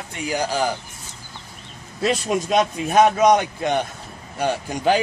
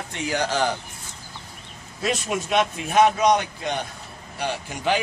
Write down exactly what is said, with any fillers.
The uh, uh, this one's got the hydraulic uh, uh, conveyor.